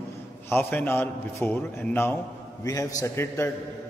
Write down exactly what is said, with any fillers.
half an hour before, and now we have set it that